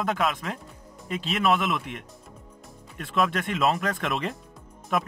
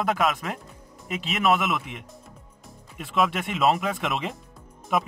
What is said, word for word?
cars में एक ये नोजल होती है, इसको आप जैसे लॉन्ग प्रेस करोगे तो आप